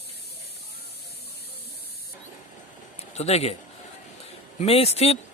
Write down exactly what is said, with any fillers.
तो देखिए मैं स्थित